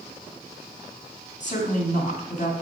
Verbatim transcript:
Certainly not without